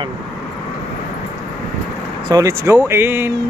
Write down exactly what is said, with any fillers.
So let's go in.